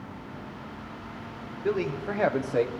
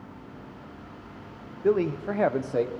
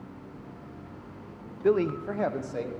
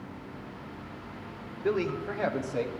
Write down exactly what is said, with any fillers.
Billy, for heaven's sake,